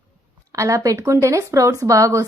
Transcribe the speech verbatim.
అలా పెట్టుకుంటేనే స్ప్రౌట్స్ బాగా